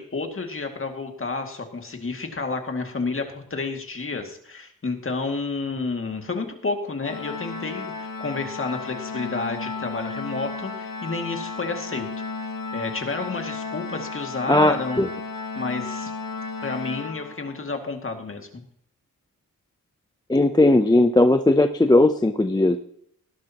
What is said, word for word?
outro dia para voltar, só consegui ficar lá com a minha família por três dias. Então, foi muito pouco, né? E eu tentei conversar na flexibilidade do trabalho remoto e nem isso foi aceito. É, tiveram algumas desculpas que usaram, mas para mim eu fiquei muito desapontado mesmo. Entendi. Então você já tirou os cinco dias.